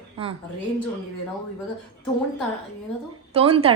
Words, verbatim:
Range ಒಂದಿದೆ. ನಾವು ಇವಾಗ ತೋಣ್ತಾ ಏನದು ತೋಣ್ತಾಳ